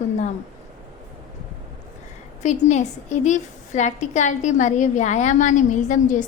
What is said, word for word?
కుందాం. Fitness ఇది practicality మరియు వ్యాయామాన్ని మిళితం చేస్తుంది.